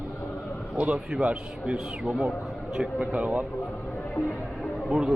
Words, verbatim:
O da fiber bir romork çekme karavan. Burada